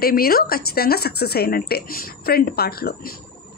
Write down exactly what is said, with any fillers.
మీరు ఖచ్చితంగా సక్సెస్ అయినట్టే ఫ్రంట్ పార్ట్లో.